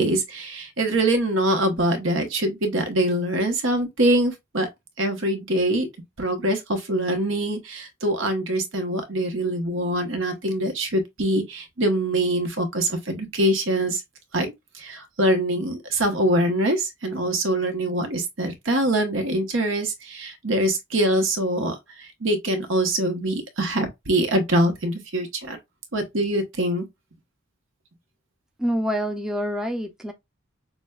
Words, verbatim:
It's really not about that should be that they learn something, but every day the progress of learning to understand what they really want. And I think that should be the main focus of educations, like learning self-awareness and also learning what is their talent, their interest, their skills, so they can also be a happy adult in the future. What do you think? Well, you're right.